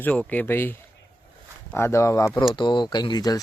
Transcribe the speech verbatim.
જો કે ભાઈ આ દવા વાપરો તો કંઈક રિઝલ્ટ